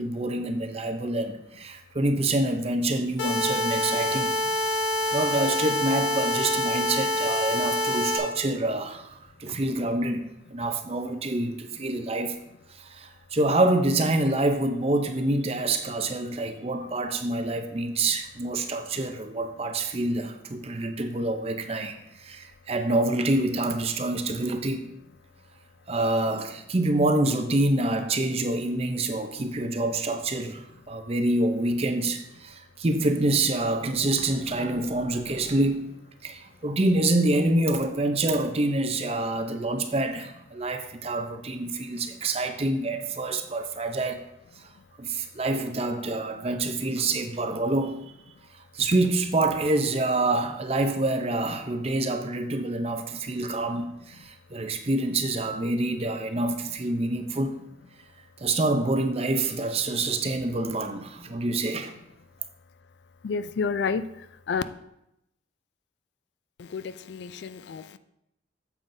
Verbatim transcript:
boring and reliable, and twenty percent adventure, new, uncertain, exciting. Not a strict math, but just a mindset uh, enough to structure uh, to feel grounded, enough novelty to feel alive. So, how to design a life with both? We need to ask ourselves, like, what parts of my life needs more structure, what parts feel uh, too predictable, or where can I add novelty without destroying stability? Uh, keep your mornings routine, uh, change your evenings, or keep your job structure, uh, vary your weekends. Keep fitness uh, consistent, try new forms occasionally. Routine isn't the enemy of adventure, routine is uh, the launchpad. A life without routine feels exciting at first but fragile. If life without uh, adventure feels safe but hollow. The sweet spot is uh, a life where uh, your days are predictable enough to feel calm, your experiences are varied uh, enough to feel meaningful. That's not a boring life, that's a sustainable one. What do you say? Yes, you're right. Uh, good explanation of